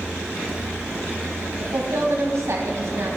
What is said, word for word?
For several seconds now.